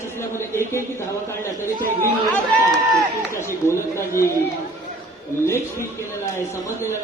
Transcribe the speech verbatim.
एक एक धावा काढल्या तरी काही ग्रीन अशी गोलंदाजी लेग स्पीड केलेला आहे, समजलेला